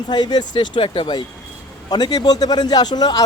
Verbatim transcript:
Five এর শ্রেষ্ঠ একটা বাইক। অনেকেই বলতে পারেন যে আসলে